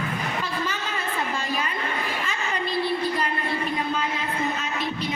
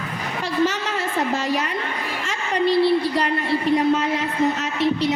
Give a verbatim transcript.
pagmamahal sa bayan at paninindigan ng ipinamalas ng ating pinag-